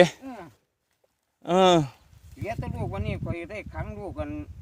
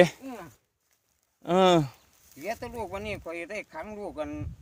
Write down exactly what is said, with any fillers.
เออเลี้ยงตัวลูกวันนี้คอยได้ขังลูกกัน